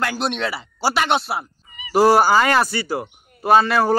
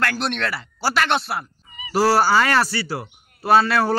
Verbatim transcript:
পাঙ্গুনি বেড়া কথা কসান তো আয় আসি তো তো আনে